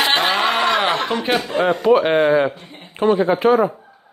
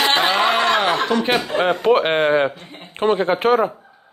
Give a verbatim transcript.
Ah, como que é, é, é... Como que é cachorro?